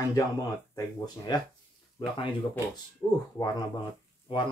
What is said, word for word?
panjang banget tag bosnya ya, belakangnya juga polos, uh warna banget, warna